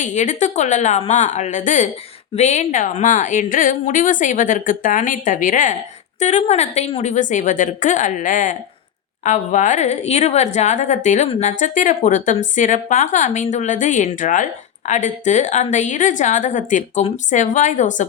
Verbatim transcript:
எடுத்துக்கொள்ளலாமா அல்லது வேண்டாமா என்று முடிவு செய்வதற்குத்தானே தவிர திருமணத்தை முடிவு செய்வதற்கு அல்ல. அவ்வாறு இருவர் ஜாதகத்திலும் நட்சத்திர பொருத்தம் சிறப்பாக அமைந்துள்ளது என்றால் அடுத்து அந்த இரு ஜாதகத்திற்கும் செவ்வாய் தோஷ